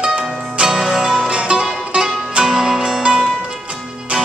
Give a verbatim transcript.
(no speech)